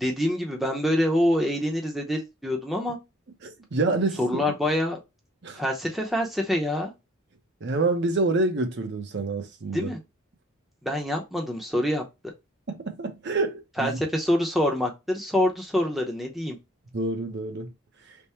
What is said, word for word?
dediğim gibi ben böyle o eğleniriz ederiz diyordum ama Yani sorular baya felsefe felsefe ya. hemen bizi oraya götürdüm sana Değil aslında. mi? Ben yapmadım, soru yaptı. Felsefe soru sormaktır. Sordu soruları, ne diyeyim? Doğru doğru.